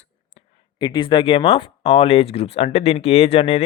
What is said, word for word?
It is the game of all age groups. అంటే దీనికి age అనేది